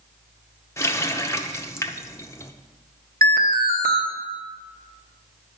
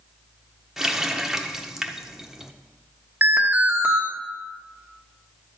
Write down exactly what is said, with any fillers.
(no speech)